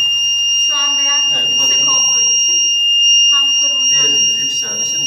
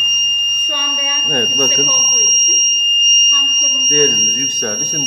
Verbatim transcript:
Şu anda yani evet, yüksek bakın, olduğu için hem kırmızı... Değerimiz yükseldi. Şimdi